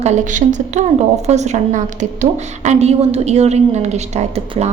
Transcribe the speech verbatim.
collections ಇತ್ತು and offers run ಆಗ್ತಿತ್ತು and ಈ ಒಂದು ಇಯರಿಂಗ್ ನನಗೆ ಇಷ್ಟ ಆಯಿತು ಫ್ಲಾ